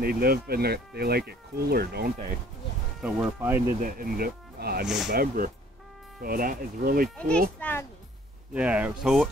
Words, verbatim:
They live in the, they like it cooler, don't they? Yeah. So we're finding it in the, uh, November. So that is really cool. It is sunny. Yeah, so